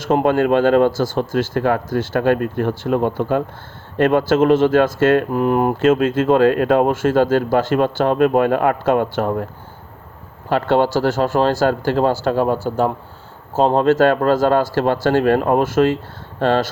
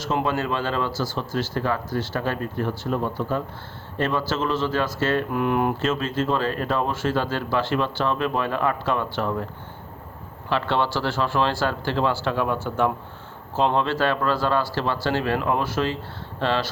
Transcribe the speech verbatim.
কোম্পানির বাজারে বাচ্চা ছত্রিশ থেকে আটত্রিশ টাকায় বিক্রি হচ্ছিল গতকাল। এই বাচ্চাগুলো যদি আজকে কেউ বিক্রি করে এটা অবশ্যই তাদের বাসি বাচ্চা হবে, ব্রয়লার আটকা বাচ্চা হবে। আটকা বাচ্চাদের সবসময় চার থেকে পাঁচ টাকা বাচ্চার দাম কম হবে। তাই আপনারা যারা আজকে বাচ্চা নেবেন অবশ্যই